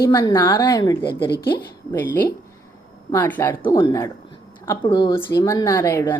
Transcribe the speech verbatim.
శ్రీమన్నారాయణుడి దగ్గరికి వెళ్ళి మాట్లాడుతూ ఉన్నాడు. అప్పుడు శ్రీమన్నారాయణుడు